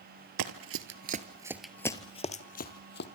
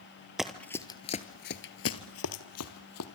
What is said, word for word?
(no speech)